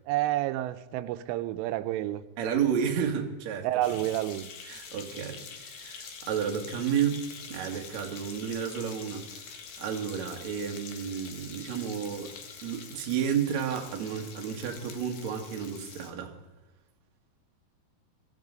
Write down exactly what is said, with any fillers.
Eh, no, tempo scaduto, era quello. Era lui? Certo. Era lui, era lui. Ok. Allora, tocca a me. Eh, peccato, non me ne era solo una. Allora, ehm, diciamo, l- si entra ad un, ad un certo punto anche in autostrada.